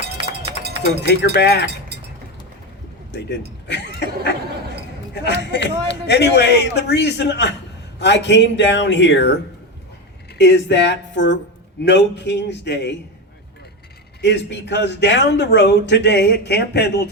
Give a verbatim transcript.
So take her back. They didn't. Anyway, the reason I, I came down here is that for No King's Day is because down the road today at Camp Pendleton,